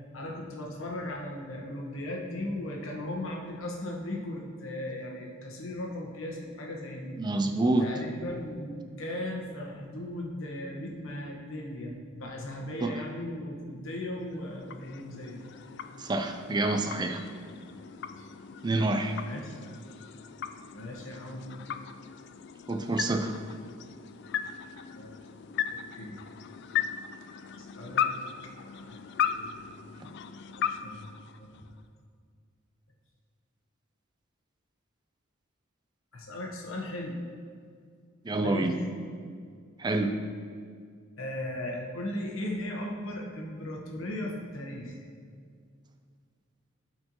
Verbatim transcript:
انا كنت بتفرج على الاولمبياد دي، وكانوا هم عاملين اصلا ريكورد، آه، يعني كسرين رقم قياسي في حاجه زي دي. مظبوط. تقريبا كان في حدود آه، مية ميداليه بقى ذهبيه يعني، وفضيه و- وبرونزيه. صح، إجابة صحيحة. اتنين واحد. ماشي. ماشي يا عم. خد فرصتك. اوكي. اسالك. اسالك سؤال حلو. يلا بينا. ماشي. حلو. آه قول لي ايه هي اكبر امبراطوريه في التاريخ؟